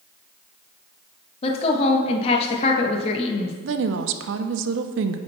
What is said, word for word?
Let's go home and patch the carpet with your Eton's. Then he lost part of his little finger.